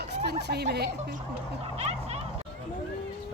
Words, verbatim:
Spring to me, mate.